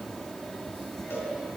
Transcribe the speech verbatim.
(no speech)